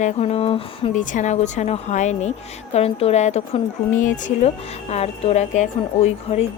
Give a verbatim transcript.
এখনও বিছানা গোছানো হয়নি, কারণ তোরা এতক্ষণ ঘুমিয়েছিল আর তোরাকে এখন ওই ঘরে